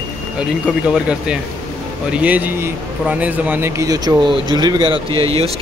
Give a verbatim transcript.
और इनको भी कवर करते हैं। और ये जी पुराने ज़माने की जो जो ज्वेलरी वगैरह होती है ये उसकी